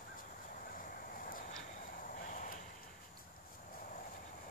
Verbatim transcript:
(no speech)